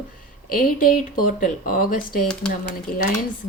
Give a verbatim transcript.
eight eight portal August ఎయిత్న మనకి Lions